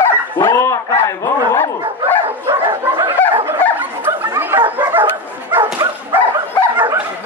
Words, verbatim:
Ô, Caio, vamos, vamos.